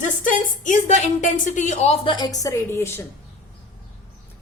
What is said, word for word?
distance is the intensity of the X radiation.